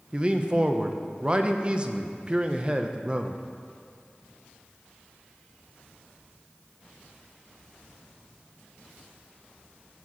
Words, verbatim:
He leaned forward, riding easily, peering ahead at the road.